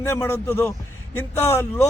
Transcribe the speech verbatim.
ಮಾಡೋಂಥದ್ದು ಇಂಥ ಲೋ